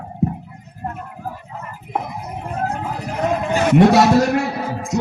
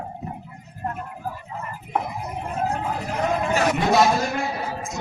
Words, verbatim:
मुकाबले में